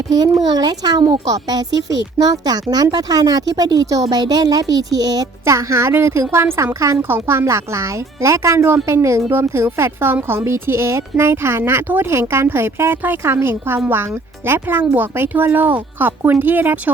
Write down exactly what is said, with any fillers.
พื้นเมืองและชาวหมู่เกาะแปซิฟิกนอกจากนั้นประธานาธิบดีโจไบเดนและ บี ที เอส จะหารือถึงความสำคัญของความหลากหลายและการรวมเป็นหนึ่งรวมถึงแพลตฟอร์มของ บี ที เอส ในฐานะทูตแห่งการเผยแพร่ถ้อยคำแห่งความหวังและพลังบวกไปทั่วโลกขอบคุณที่รับชม